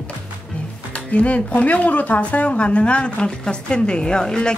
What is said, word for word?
네. 얘는 범용으로 다 사용 가능한 그런 기타 스탠드예요. 일렉